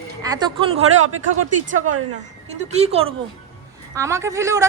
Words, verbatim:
এতক্ষণ ঘরে অপেক্ষা করতে ইচ্ছা করে না, কিন্তু কি করব, আমাকে ফেলে ওরা